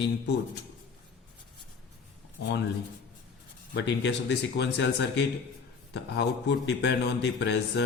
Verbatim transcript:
input only. But in case of the sequential circuit, the output depend on the present